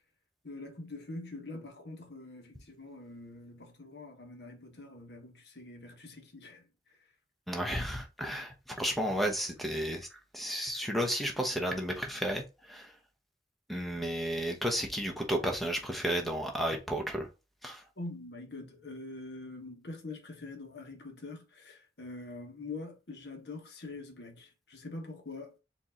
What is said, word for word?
de la coupe de feu, que là, par contre, euh, effectivement, euh, le porte-loin ramène Harry Potter euh, vers où tu sais, vers tu sais qui. Ouais. Franchement, ouais, c'était. Celui-là aussi, je pense, c'est l'un de mes préférés. Mais toi, c'est qui du coup ton personnage préféré dans Harry Potter? Oh my God. Euh, mon personnage préféré dans Harry Potter, euh, moi, j'adore Sirius Black. Je sais pas pourquoi.